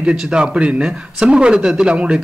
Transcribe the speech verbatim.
கட்சி தான் அப்படின்னு சமூக வலைதளத்தில் அவங்களுடைய